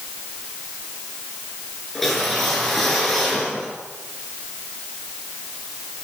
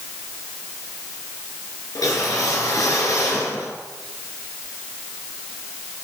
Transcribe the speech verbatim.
(no speech)